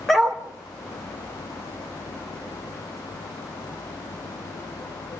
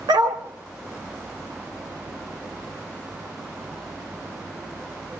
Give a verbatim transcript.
(no speech)